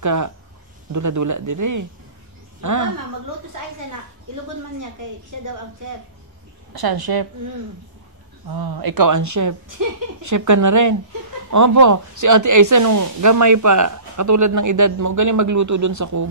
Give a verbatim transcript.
ka dula-dula dire. Ah. Mama, magluto sa Aiza na ilugod man niya kay siya daw ang chef. Siya ang chef? Mm. Oh, ikaw ang chef. Chef ka na rin. Opo, si Ate Aiza nung gamay pa, katulad ng edad mo, galing magluto dun sa kubo.